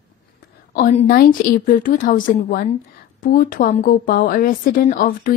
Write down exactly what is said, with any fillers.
On ninth April two thousand one, Pu Thuamgo Pao, a resident of